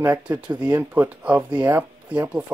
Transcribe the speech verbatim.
connected to the input of the amp, the amplifier.